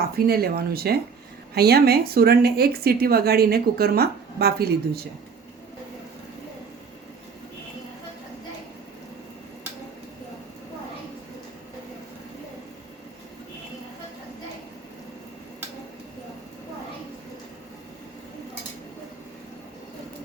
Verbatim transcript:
બાફીને લેવાનું છે. અહીંયા મેં સુરણને એક સીટી વગાડીને કુકરમાં બાફી લીધું છે.